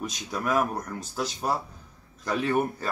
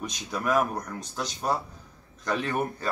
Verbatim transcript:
كل شيء تمام، روح المستشفى، خليهم